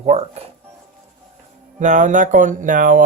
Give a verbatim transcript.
work. Now I'm not going now